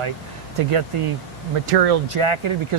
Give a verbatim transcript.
to get the material jacketed because